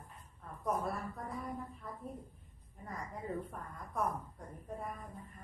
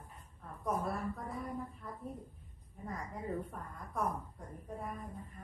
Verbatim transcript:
กล่องลังก็ได้นะคะที่ขนาดนี้หรือฝากล่องแบบนี้ก็ได้นะคะ